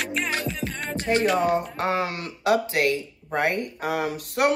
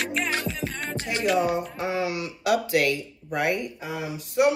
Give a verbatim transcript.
Hey y'all, um, update, right? Um, so